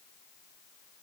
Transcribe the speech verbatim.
(no speech)